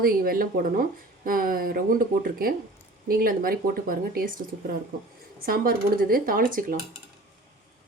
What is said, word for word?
வெல்லம் போடணும். ரவுண்டு போட்டிருக்கேன், நீங்களும் அந்த மாதிரி போட்டு பாருங்கள், டேஸ்ட்டு சூப்பராக இருக்கும். சாம்பார் முடிஞ்சது, தாளிச்சிக்கலாம்.